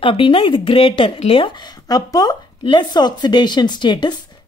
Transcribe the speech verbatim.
அப்படின்னா இது greater இல்லையா? அப்போ less oxidation status